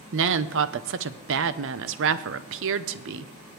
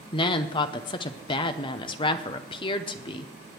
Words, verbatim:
Nan thought that such a bad man as Raffer appeared to be